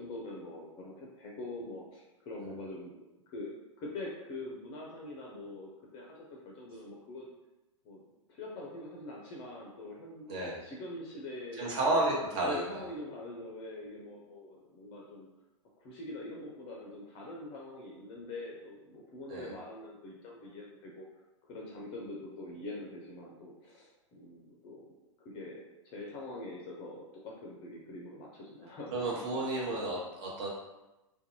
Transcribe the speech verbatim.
거는 뭐 바로 해 되고 뭐 그런 뭔가 네. 좀 그 그때 그 문화상이나 뭐 그때 하셨던 결정들은 뭐 그건 뭐 틀렸다고 생각하진 않지만 또 현 네. 지금 지금 시대에는 좀 상황이 좀 네 다르니까. 상황이 좀 다르죠. 예 이게 뭐 뭐 뭔가 좀 막 구식이나 이런 것보다는 좀 다른 상황이 있는데 또 뭐 부모님의 네. 말하는 또 입장도 이해는 되고 그런 장점들도 또 이해는 되지만 또 음 또 그게 제 상황에 있어서 똑같은 그게 그림으로 맞춰진다. 그러면 부모님은 어 어떤